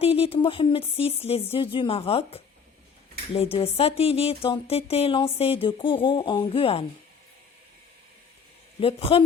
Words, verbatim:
Satellite Mohammed six, les yeux du Maroc. Les deux satellites ont été lancés de Kourou en Guyane. Le premier